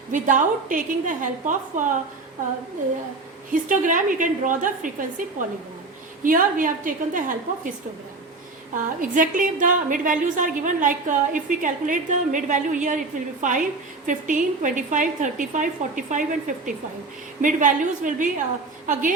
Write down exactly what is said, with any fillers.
Without taking the help of uh, uh, histogram, you can draw the frequency polygon. Here we have taken the help of histogram. Uh, exactly if the mid values are given, like uh, if we calculate the mid value here, it will be five, fifteen, twenty-five, thirty-five, forty-five and fifty-five. Mid values will be uh, again